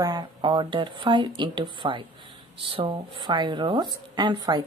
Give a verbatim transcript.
order five into five. So five rows and five